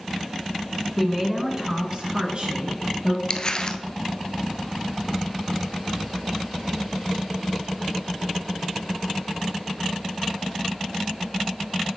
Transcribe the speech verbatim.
We made our tops heart shape. Okay.